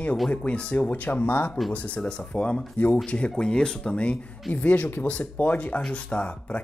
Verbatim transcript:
Eu vou reconhecer, eu vou te amar por você ser dessa forma e eu te reconheço também e vejo que você pode ajustar para